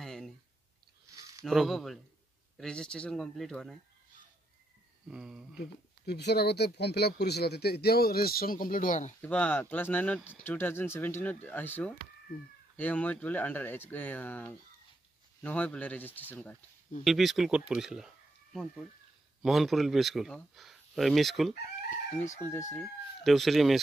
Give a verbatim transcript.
है নহব বলে ৰেজিষ্ট্ৰেচন কমপ্লিট হোৱা নাই পিছৰ আগতে ফৰ্ম ফিল আপ কৰিছিল তেতিয়া এতিয়াও ৰেজিষ্ট্ৰেচন কমপ্লিট হোৱা নাই কিবা class nine two thousand seventeen ত আহিছো এই সময়ত বলে আন্ডাৰ এজ নহয় বলে registration card LP school code পঢ়িছিল Mohanpur Mohanpur LP school ME school ME school দেশৰী দেউচৰী